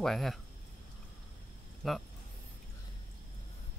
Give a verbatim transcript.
square. No.